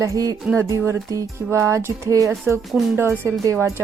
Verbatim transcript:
कुठल्याही नदीवरती किंवा जिथे असं कुंड असेल देवाच्या